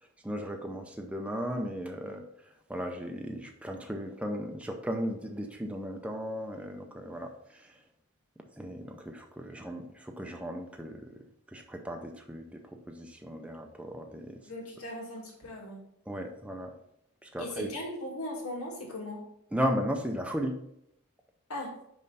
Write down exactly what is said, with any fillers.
Sinon, j'aurais commencé demain, mais euh, voilà, j'ai plein de trucs, plein de, sur plein d'études en même temps. Euh, donc euh, voilà. Et donc il faut que je rentre, il faut que je rentre, que, que je prépare des trucs, des propositions, des rapports. Des... Donc tu t'avances un petit peu avant. Ouais, voilà. Parce Et c'est qu'après, calme pour vous en ce moment, c'est comment? non, maintenant c'est de la folie. Ah,